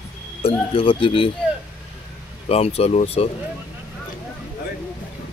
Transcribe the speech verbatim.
त्यांच्या खातीर काम चालू आसा.